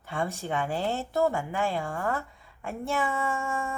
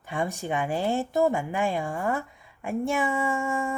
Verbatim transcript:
다음 시간에 또 만나요. 안녕.